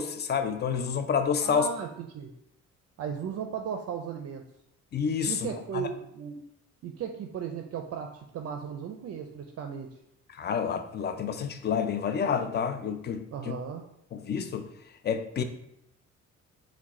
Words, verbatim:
sabe? Então eles usam para adoçar os... Ah, entendi. Ah, eles usam para adoçar os alimentos. Isso. E o que é, foi, o, e que aqui, por exemplo, que é o prato típico da Amazonas, eu não conheço praticamente. Cara, lá, lá tem bastante, lá é bem variado, tá? O que eu, que eu Aham. visto é pe...